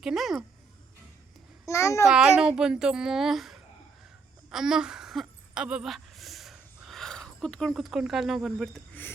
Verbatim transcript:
ఓకేనా? కాలు నొప్పి ಬಂತಮ್ಮು ಅಮ್ಮ ಅಬ್ಬಬ್ಬ ಕುತ್ಕೊಂಡು ಕುತ್ಕೊಂಡು ಕಾಲು ನೋವು ಬಂದ್ಬಿಡ್ತು.